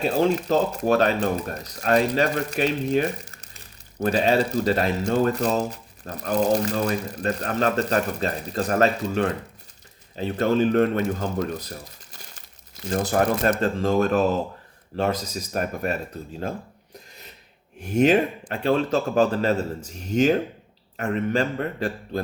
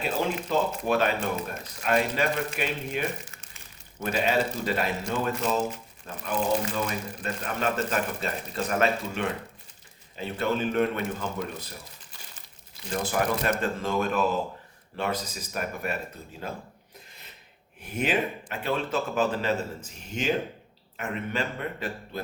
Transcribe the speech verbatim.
I can only talk what I know, guys. I never came here with the attitude that I know it all, I'm all-knowing. That I'm not that type of guy, because I like to learn. And you can only learn when you humble yourself. You know, so I don't have that know-it-all narcissist type of attitude, you know. Here, I can only talk about the Netherlands. Here, I remember that when